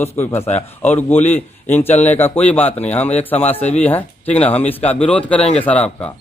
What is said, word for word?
उसको भी फंसाया। और गोली इन चलने का कोई बात नहीं, हम एक समाज सेवी हैं, ठीक ना, हम इसका विरोध करेंगे शराब का।